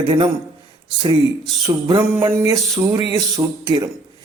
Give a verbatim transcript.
தினம் ஸ்ரீ சுப்பிரமணிய சூரிய சூத்திரம்